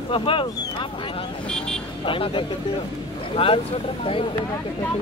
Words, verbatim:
Time